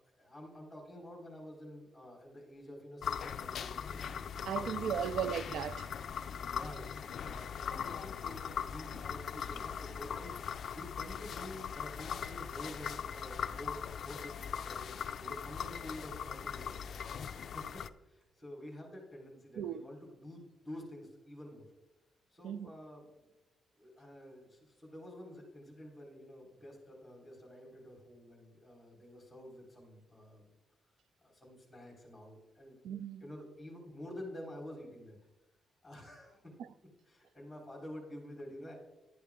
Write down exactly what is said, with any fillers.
I'm, I'm talking about when I was in uh, at the age of you know six or seven years old. I think we all were like that. Yeah, yeah. So you know we we I, I did not support, and we tend to be uh, you know in those in uh, those uh, those uh, those unsung heroes of our generation. So we have that tendency that we True. want to do those things even more. So Mhm. uh, uh, so so there was one inci- incident when you know guest uh, guest arrived at our home, and uh, they were served with some uh, uh, some snacks and all, and you Mhm. know even more than them I was eating that. Uh, and my father would give me that, you know